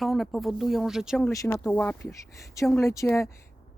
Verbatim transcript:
one powodują, że ciągle się na to łapiesz, ciągle cię